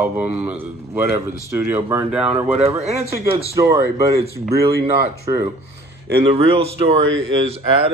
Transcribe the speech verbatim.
album, whatever, the studio burned down or whatever. And it's a good story, but it's really not true. And the real story is Adam